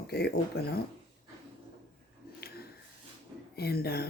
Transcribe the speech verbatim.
Okay, open up. And uh,